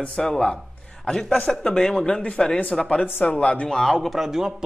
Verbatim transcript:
celular. A gente percebe também uma grande diferença da parede celular de uma alga para de uma planta.